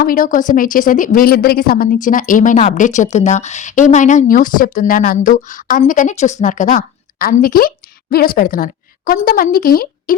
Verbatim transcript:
ఆ వీడియో కోసం వెయిట్ చేసేది వీళ్ళిద్దరికి సంబంధించిన ఏమైనా అప్డేట్ చెప్తుందా, ఏమైనా న్యూస్ చెప్తుందా నందు, అందుకని చూస్తున్నారు కదా, అందుకే వీడియోస్ పెడుతున్నాను. కొంతమందికి